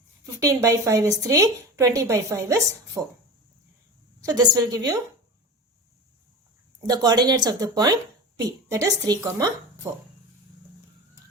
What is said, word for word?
fifteen by five is three, twenty by five is four. So this will give you the coordinates of the point P, that is three comma four.